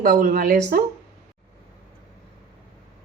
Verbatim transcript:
બાઉલમાં લેશું.